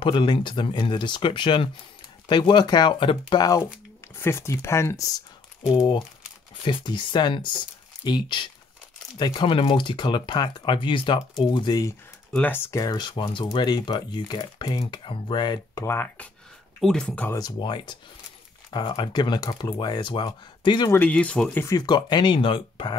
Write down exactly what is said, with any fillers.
put a link to them in the description. They work out at about fifty pence or fifty cents each. They come in a multicolored pack. I've used up all the less garish ones already, but you get pink and red, black, all different colors, white. Uh, I've given a couple away as well. These are really useful if you've got any notepad